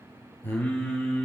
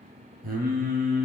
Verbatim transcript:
Hmm.